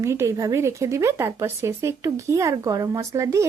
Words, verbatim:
Minute এইভাবেই রেখে দিবে। তারপর শেষে একটু ঘি আর গরম মশলা দিয়ে